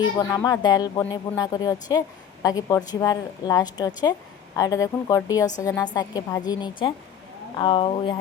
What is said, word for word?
बनामा दाल बने बुना कर अच्छे बाकी परछिबार लास्ट अच्छे। आ देखुन कड्डी और सजना शाग के भाजी नीचे आ